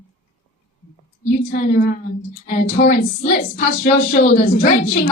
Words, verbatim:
You turn around and a torrent slips past your shoulders, drenching